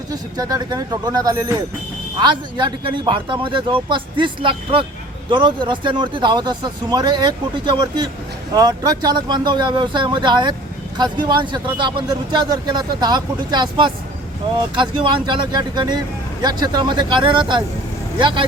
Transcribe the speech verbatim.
शिक्षा त्या ठिकाणी ठोठवण्यात आलेली आहे। आज या ठिकाणी भारतामध्ये जवळपास तीस लाख ट्रक दररोज रस्त्यांवरती धावत असतात। सुमारे एक कोटीच्या वरती ट्रक चालक बांधव या व्यवसायामध्ये आहेत। खाजगी वाहन क्षेत्राचा आपण जर विचार जर केला तर दहा कोटीच्या आसपास खाजगी वाहन चालक या ठिकाणी या क्षेत्रामध्ये कार्यरत आहेत। या काही